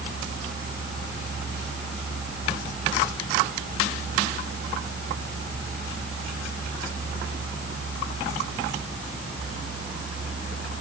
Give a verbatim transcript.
(no speech)